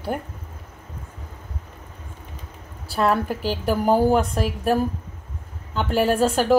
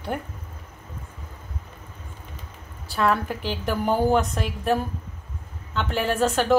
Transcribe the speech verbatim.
छानपैकी एकदम मऊ असं, एकदम आपल्याला जसं डो